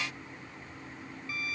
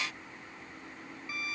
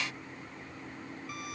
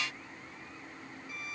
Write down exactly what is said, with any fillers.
(no speech)